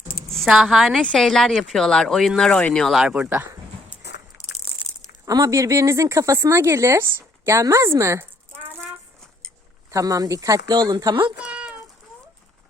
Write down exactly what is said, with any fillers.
Şahane şeyler yapıyorlar, oyunlar oynuyorlar burada. Ama birbirinizin kafasına gelir. Gelmez mi? Gelmez. Tamam, dikkatli olun, tamam.